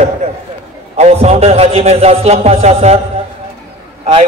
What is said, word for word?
Our founder Haji Mirza Aslam Pasha sir. I